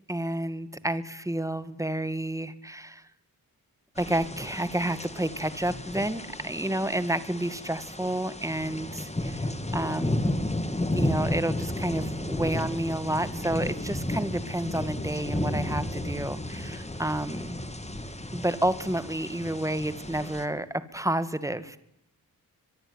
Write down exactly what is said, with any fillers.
and I feel very like I c like I have to play catch up then, uh, you know, and that can be stressful and, um, you know, it'll just kind of weigh on me a lot, so it just kinda depends on the day and what I have to do. Um, but ultimately, either way, it's never a positive